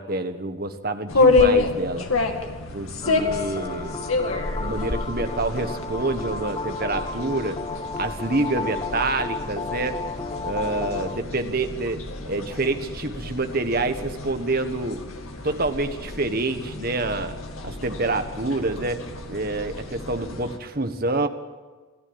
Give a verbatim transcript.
matéria, viu? Eu gostava demais dela. Track six, a maneira que o metal responde a uma temperatura, as ligas metálicas, né? Uh, dependente, de, é, diferentes tipos de materiais respondendo totalmente diferente, né? A, as temperaturas, né? É, a questão do ponto de fusão.